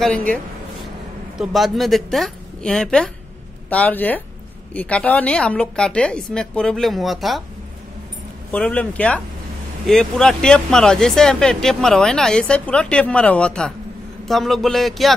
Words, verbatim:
करेंगे तो बाद में देखते हैं। यहाँ पे तार जो है ये काटा हुआ नहीं, हम लोग काटे, इसमें एक प्रॉब्लम हुआ था। प्रॉब्लम क्या, ये पूरा टेप मारा, जैसे यहाँ पे टेप मारा हुआ है ना, ऐसा ही पूरा टेप मारा हुआ था। तो हम लोग बोले क्या